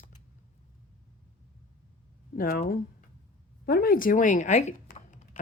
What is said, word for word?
No. What am I doing? I